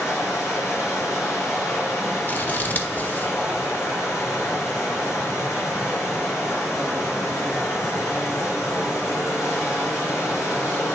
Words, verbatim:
(no speech)